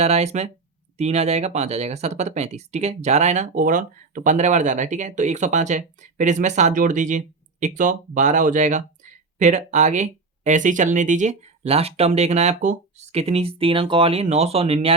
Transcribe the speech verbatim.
जा रहा है, इसमें तीन आ जाएगा, पाँच आ जाएगा, सात पद पैंतीस। ठीक है, जा रहा है ना ओवरऑल, तो पंद्रह बार जा रहा है। ठीक है, तो एक सौ पाँच है। फिर इसमें सात जोड़ दीजिए, एक सौ बारह हो जाएगा। फिर आगे ऐसे ही चलने दीजिए, लास्ट टर्म देखना है आपको, कितनी तीन अंक वाली है, नौ सौ निन्यानवे